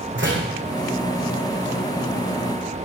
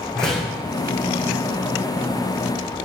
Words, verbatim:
(no speech)